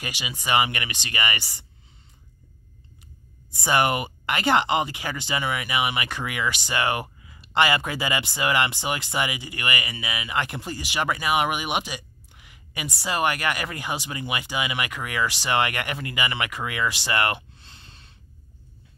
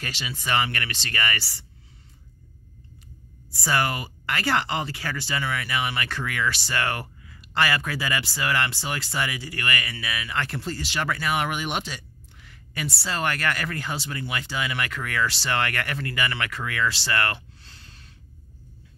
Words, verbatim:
notifications, so I'm gonna miss you guys. So, I got all the characters done right now in my career, so I upgraded that episode. I'm so excited to do it, and then I complete this job right now. I really loved it. And so, I got everything husband and wife done in my career, so I got everything done in my career, so